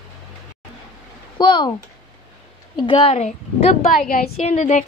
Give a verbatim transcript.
Whoa! I got it. Goodbye, guys. See you in the next